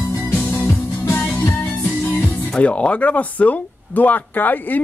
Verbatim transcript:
Aí, ó, ó a gravação do Akai M